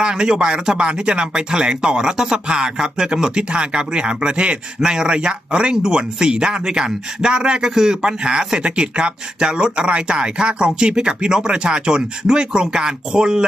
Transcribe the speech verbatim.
ร่างนโยบายรัฐบาลที่จะนำไปแถลงต่อรัฐสภาครับเพื่อกำหนดทิศทางการบริหารประเทศในระยะเร่งด่วนสี่ด้านด้วยกันด้านแรกก็คือปัญหาเศรษฐกิจครับจะลดรายจ่ายค่าครองชีพให้กับพี่น้องประชาชนด้วยโครงการคน